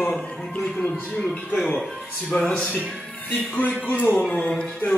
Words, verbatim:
本当にこのジムの機械は素晴らしい。一個一個の機械